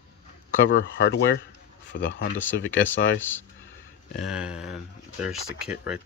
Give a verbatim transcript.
cover hardware for the Honda Civic S Is, and there's the kit right